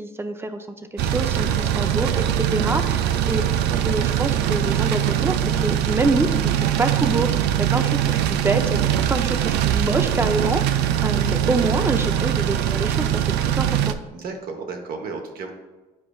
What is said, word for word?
ça nous fait ressentir quelque chose, ça nous fait bien, et cetera. Et, et je pense que les gens doivent le dire, c'est que même nous, on trouve pas tout beau. Il y a plein de choses qui sont bêtes, il y a plein de choses qui sont moches carrément. Euh, mais au moins, j'essaie de découvrir les choses, ça c'est plus important. D'accord, d'accord, mais en tout cas,